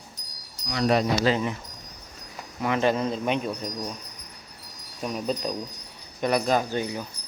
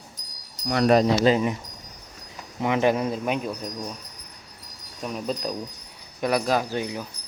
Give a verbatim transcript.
માંડરાને લઈને માંડરાની અંદર બાંધ્યો છે જુઓ તમને બતાવું પહેલાં ઘા જોઈ લો